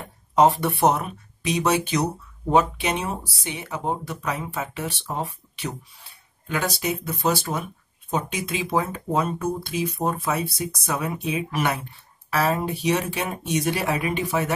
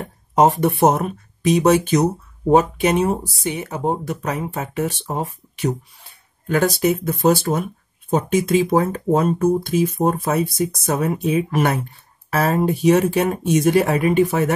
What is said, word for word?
of the form P by Q, what can you say about the prime factors of Q? Let us take the first one, forty-three point one two three four five six seven eight nine, and here you can easily identify that